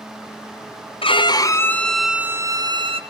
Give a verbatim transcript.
(no speech)